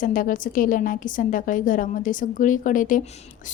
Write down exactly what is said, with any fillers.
संध्याकाळचं केलं ना की संध्याकाळी घरामध्ये सगळीकडे ते